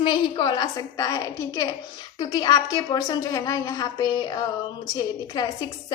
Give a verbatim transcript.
में ही कॉल आ सकता है, ठीक है, क्योंकि आपके पर्सन जो है ना यहाँ पे आ, मुझे दिख रहा है सिक्स